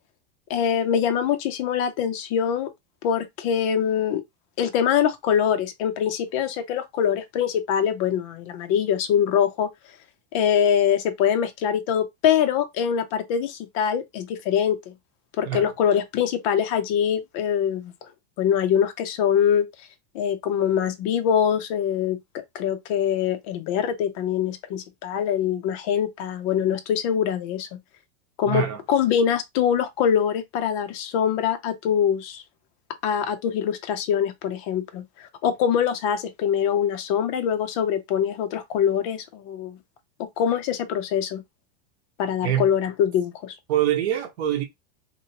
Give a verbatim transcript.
Eh, me llama muchísimo la atención porque mm, el tema de los colores, en principio yo sé que los colores principales, bueno, el amarillo, azul, rojo, eh, se puede mezclar y todo, pero en la parte digital es diferente, porque los Claro. colores principales allí, eh, bueno, hay unos que son eh, como más vivos, eh, c- creo que el verde también es principal, el magenta, bueno, no estoy segura de eso. ¿Cómo Claro. combinas tú los colores para dar sombra a tus, a, a tus ilustraciones, por ejemplo? ¿O cómo los haces? Primero una sombra y luego sobrepones otros colores. ¿O, o cómo es ese proceso para dar Eh, color a tus dibujos? podría, podría.